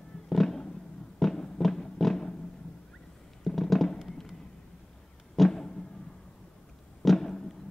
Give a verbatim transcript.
(no speech)